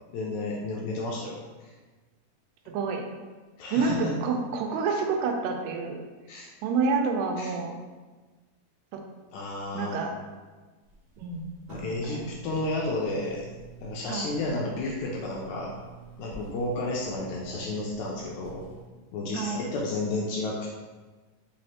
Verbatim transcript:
全然、ね寝てましたよ。すごい。なんか、こコクがすごかったっていう。この宿はもう、となんか、あうん。あ、エジプトの宿で、なんか写はい。真ではなんかビュッフェとかなんか、なんかもう豪華レストランみたいな写真載せてたんですけど、もう実際行っはい。たら全然違く